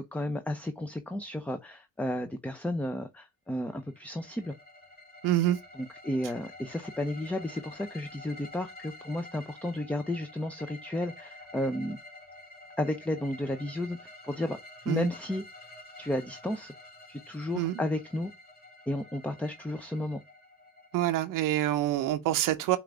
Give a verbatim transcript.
Quand même assez conséquent sur, heu heu, des personnes, heu heu, un peu plus sensibles. Mmh mh. Donc et heu et ça, c'est pas négligeable et c'est pour ça que je disais au départ que pour moi, c'était important de garder justement ce rituel, hem, avec l'aide donc de la visio pour dire: «Bah, Mmh. même si tu es à distance, tu es toujours Mmh. avec nous et on on partage toujours ce moment». Voilà et on on pense à toi